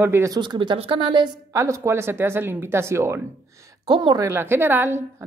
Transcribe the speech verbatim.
No olvides suscribirte a los canales a los cuales se te hace la invitación. Como regla general,